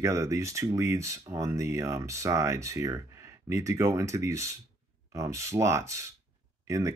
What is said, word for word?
together. These two leads on the um, sides here need to go into these um, slots in the